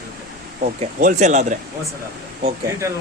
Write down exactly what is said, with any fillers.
Okay, wholesale ಆದರೆ okay.